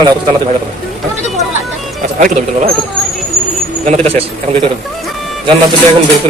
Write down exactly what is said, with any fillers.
দাও তো জান্নাতে ভাই দাও আচ্ছা আরেকটু দাও বাবা একটু জান্নাতে শেষ এখন বের করে জান্নাতে এখন বের করে